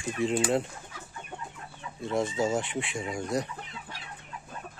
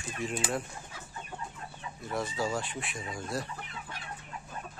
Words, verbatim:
Birinden biraz dalaşmış herhalde.